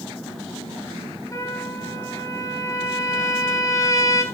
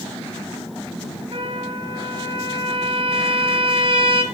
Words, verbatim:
(no speech)